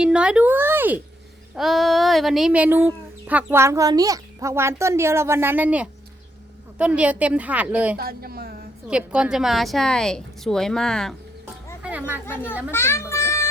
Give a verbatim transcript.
กินน้อยด้วยเอ้ยวันนี้เมนูผักหวานของเราเนี่ยผักหวานต้นเดียวเราวันนั้นนั่นเนี่ยต้นเดียวเต็มถาดเลยเก็บก่อนจะมาใช่สวยมากขนาดมากแบบนี้แล้วมันเป็นเบอร์